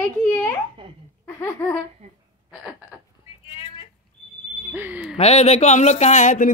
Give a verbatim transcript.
देखिए देखो हम लोग कहाँ हैं।